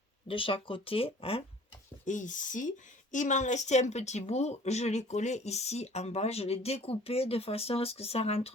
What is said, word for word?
de chaque côté, hein, et ici. Il m'en restait un petit bout, je l'ai collé ici en bas, je l'ai découpé de façon à ce que ça rentre